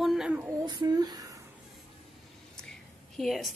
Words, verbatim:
Im Ofen. Hier ist